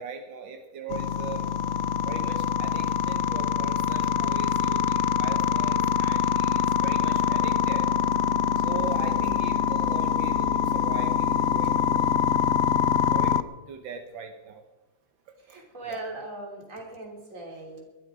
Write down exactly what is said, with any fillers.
right now if there is a very much addiction to a person who is using mobile phones and he is very much addicted, so I think he will not be able to survive in going going to that right now. Yeah. Well, um, I can say